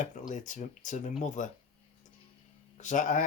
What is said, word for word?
definitely to to my mother, because I,